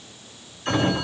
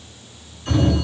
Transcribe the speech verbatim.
(no speech)